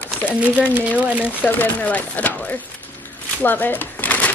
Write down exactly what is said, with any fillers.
And these are new and they're so good and they're like a dollar. Love it.